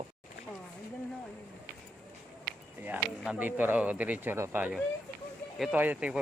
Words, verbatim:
Ayan, nandito raw, diretso raw tayo. Ito ay ito